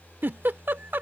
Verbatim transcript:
(no speech)